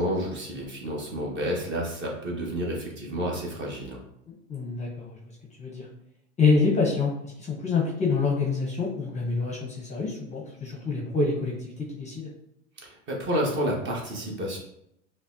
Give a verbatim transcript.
ou si les financements baissent, là, ça peut devenir effectivement assez fragile, hein. Mmh, d'accord, ouais, je vois ce que tu veux dire. Et les patients, est-ce qu'ils sont plus impliqués dans l'organisation ou l'amélioration de ces services ou bon, c'est surtout les pros et les collectivités qui décident? Bah, pour l'instant, la participation